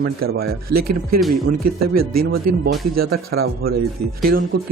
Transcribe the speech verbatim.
करवाया, लेकिन फिर भी उनकी तबीयत दिन ब दिन बहुत ही ज्यादा खराब हो रही थी। फिर उनको